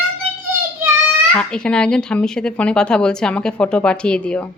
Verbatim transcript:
এখানে একজন ঠাম্মির সাথে ফোনে কথা বলছে, আমাকে ফটো পাঠিয়ে দিও।